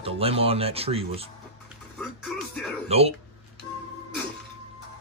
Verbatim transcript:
The lemon on that tree was... Nope.